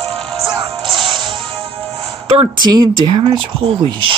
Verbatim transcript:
thirteen damage? Holy shit.